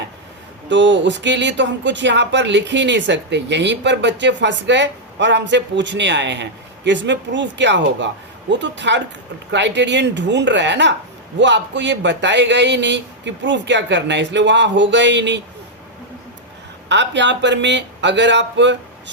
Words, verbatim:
तो उसके लिए तो हम कुछ यहाँ पर लिख ही नहीं सकते। यहीं पर बच्चे फंस गए और हमसे पूछने आए हैं कि इसमें प्रूफ क्या होगा। वो तो थर्ड क्राइटेरियन ढूंढ रहा है ना, वो आपको ये बताएगा ही नहीं कि प्रूफ क्या करना है, इसलिए वहाँ होगा ही नहीं। आप यहाँ पर में अगर आप